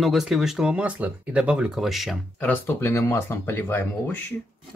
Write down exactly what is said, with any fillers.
Много сливочного масла и добавлю к овощам. Растопленным маслом поливаем овощи.